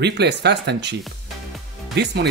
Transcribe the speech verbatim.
Replace fast and cheap. This monitor